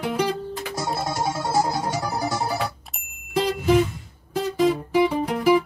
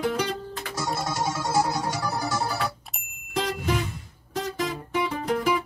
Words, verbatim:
(no speech)